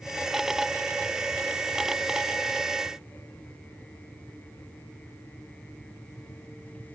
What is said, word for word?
(no speech)